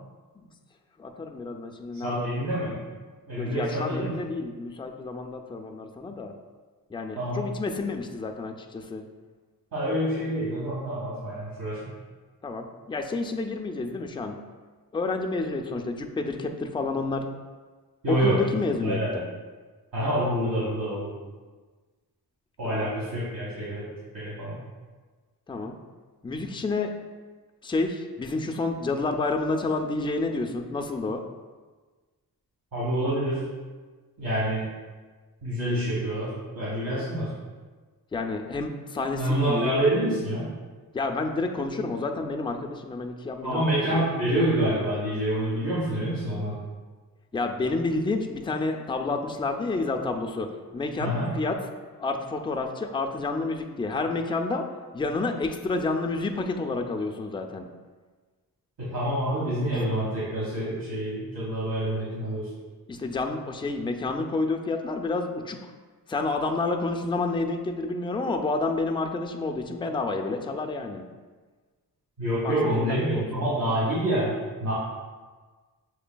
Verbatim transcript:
Atarım biraz ben şimdi. Saat elinde mi? Ya şu an elimde değil. Müsait bir zamanda atarım onları sana da. Yani tamam. Çok içime sinmemişti zaten açıkçası. Ha öyle bir şey değil. Tamam atma yani. Şurası. Tamam. Ya şey işine girmeyeceğiz değil mi şu an? Öğrenci mezuniyeti sonuçta. Cübbedir, keptir falan onlar. Okuldaki mezuniyette. Aha o burada burada o. O alakası yok ya şeyle, cübbeyle falan. Tamam. Müzik işine şey, bizim şu son Cadılar Bayramı'nda çalan D J'ye ne diyorsun? Nasıldı o? Abi olabilir. Yani güzel iş yapıyorlar. Bence gelsinler. Yani hem sahnesi... Sen bundan haber misin ya? Ya ben direkt konuşurum. O zaten benim arkadaşım. Hemen iki yapmıyorum. Ama mekan veriyor galiba D J'ye. Onu biliyor musun? Emin misin ondan? Ya benim bildiğim bir tane tablo atmışlardı ya, Excel tablosu. Mekan, Aha. fiyat, artı fotoğrafçı, artı canlı müzik diye. Her mekanda yanına ekstra canlı müziği paket olarak alıyorsun zaten. E tamam abi biz niye o zaman tekrar şey Cadılar Bayramı'ndakini alıyorsun? İşte canlı o şey mekanın koyduğu fiyatlar biraz uçuk. Sen o adamlarla konuştuğun zaman neye denk gelir bilmiyorum ama bu adam benim arkadaşım olduğu için bedavaya bile çalar yani. Yok yok o demiyor ama dahil ya. Na.